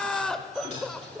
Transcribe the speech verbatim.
(no speech)